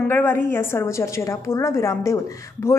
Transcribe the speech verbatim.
मंगळवारी या सर्व चर्चेला पूर्णविराम देऊन भोय